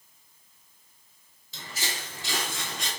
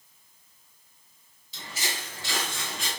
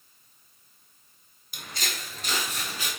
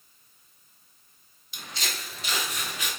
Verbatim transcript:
(no speech)